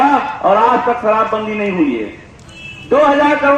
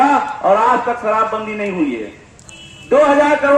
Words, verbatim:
और आज तक शराबबंदी नहीं हुई है। दो हजार करोड़